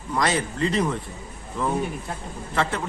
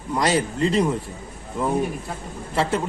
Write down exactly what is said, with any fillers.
মায়ের ব্লিডিং হয়েছে এবং চারটে